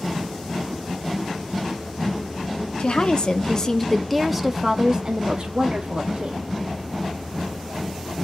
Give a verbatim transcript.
To Hyacinth he seemed the dearest of fathers and the most wonderful of kings.